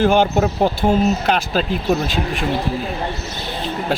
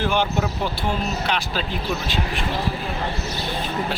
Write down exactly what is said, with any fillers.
হওয়ার পরে প্রথম কাজটা কি করবেন শিল্পী সমিতি নিয়ে?